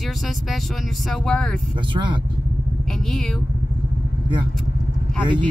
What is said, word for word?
You're so special and you're so worth. That's right. And you. Yeah. Have yeah, a you.